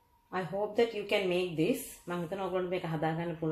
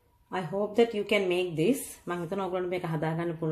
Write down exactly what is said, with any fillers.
I hope that you can make this. මම හිතනවා ඔයගොල්ලන්ට මේක හදා ගන්න පුළුවන්.